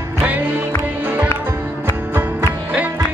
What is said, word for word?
(no speech)